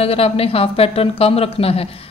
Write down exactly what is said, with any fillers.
अगर आपने half pattern कम रखना है